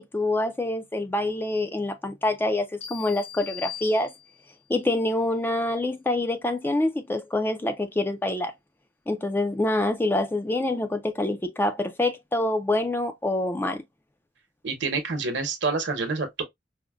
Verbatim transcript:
tú haces el baile en la pantalla y haces como las coreografías y tiene una lista ahí de canciones y tú escoges la que quieres bailar. Entonces, nada, si lo haces bien, el juego te califica perfecto, bueno o mal. Y tiene canciones, todas las canciones, a to-